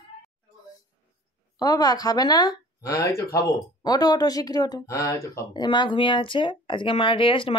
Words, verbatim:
ও বা খাবে না? হ্যাঁ এই তো খাবো। ওঠো ওঠো শিগগিরই ওঠো। হ্যাঁ এই তো খাবো। মা ঘুমিয়ে আছে, আজকে মা রেস্ট।